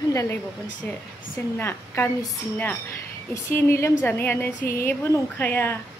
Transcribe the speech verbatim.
होनलायलायबावगोनसो जोंना गामि सिंना एसे एनै लोमजानायानो जेबो नंखाया